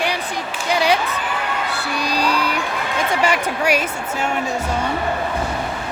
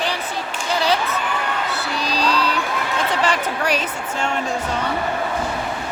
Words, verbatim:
And she did it. She gets it back to Grace. It's now into the zone.